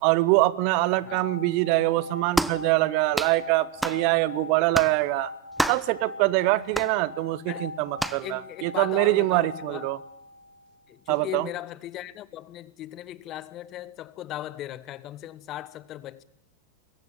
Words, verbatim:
और वो अपना अलग काम में बिजी रहेगा, वो सामान खरीदेगा, लगा लाएगा, सरियाएगा, गुब्बारा लगाएगा, सब सेटअप कर देगा, ठीक है ना। तुम उसकी चिंता मत करना, एक, एक ये सब मेरी जिम्मेवारी समझ लो। हाँ बताओ। मेरा भतीजा है ना, वो अपने जितने भी क्लासमेट है सबको दावत दे रखा है, कम से कम साठ सत्तर बच्चे